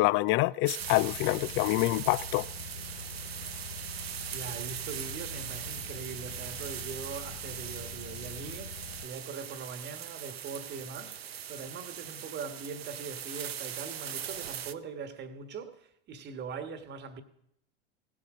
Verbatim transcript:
la mañana es alucinante, tío. A mí me impactó. Ya, he visto vídeos, me parece increíble. O sea, eso yo hacer vídeos, tío. Y allí voy a correr por la mañana, deporte y demás. Pero a mí me apetece un poco de ambiente así de fiesta y tal. Y me han dicho que tampoco te creas que hay mucho. Y si lo hay es más ambiente.